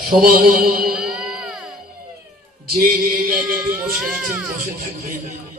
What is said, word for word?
সবাই যে জায়গাতে বসে আছেন বসে থাকবেন।